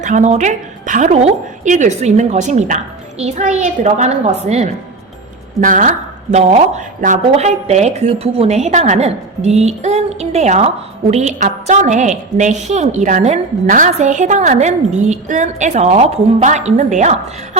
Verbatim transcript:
단어를 바로 읽을 수 있는 것입니다. 이 사이에 들어가는 것은 나, 너 라고 할 때 그 부분에 해당하는 니은인데요. 우리 앞전에 내힘이라는 낫에 해당하는 니은에서 본 바 있는데요.